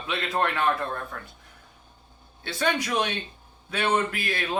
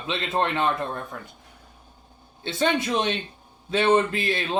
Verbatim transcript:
Obligatory Naruto reference. Essentially, there would be a